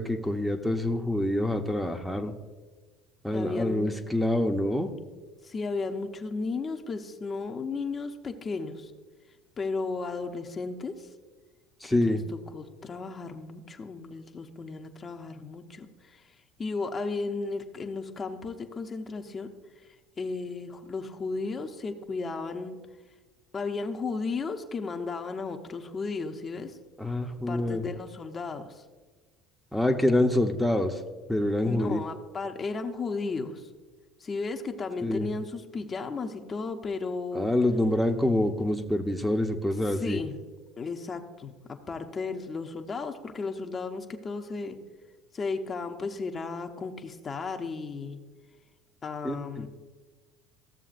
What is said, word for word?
que cogía a todos esos judíos a trabajar al, a lo Habían, esclavo, ¿no? sí, habían muchos niños, pues no niños pequeños, pero adolescentes que les Sí, tocó trabajar mucho, les los ponían a trabajar mucho. Y hubo- había en, el- en los campos de concentración, eh, los judíos se cuidaban, habían judíos que mandaban a otros judíos, ¿sí ves? ah, Partes de los soldados. ah, que eran soldados, pero eran No, judíos. apar- eran judíos. ¿Sí ves? Que también tenían Sí. sus pijamas y todo, Ah, pero los nombraban como, como supervisores o cosas así. sí, exacto. Aparte de los soldados, porque los soldados más que todo se, se dedicaban pues era a conquistar y a, Sí.